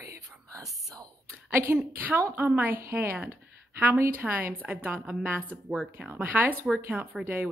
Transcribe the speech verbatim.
pray for my soul. I can count on my hand how many times I've done a massive word count. My highest word count for a day